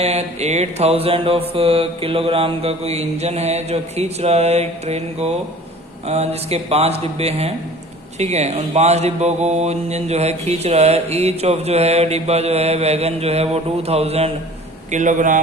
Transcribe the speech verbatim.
Eight thousand of kilogram का कोई engine है जो खींच रहा है एक ट्रेन को, जिसके पांच डिब्बे हैं, ठीक है। उन पांच डिब्बों को इंजन जो है खींच रहा है। ईच ऑफ जो है डिब्बा जो है वैगन जो है वो टू थाउजेंड किलोग्राम